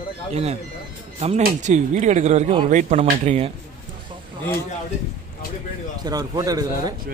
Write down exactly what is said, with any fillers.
ஏங்க thumbnail C video எடுக்கிற வரைக்கும் ஒரு வெயிட் பண்ண மாட்டீங்க. சரி அவர் ஃபோட்டோ எடுக்கிறாரு.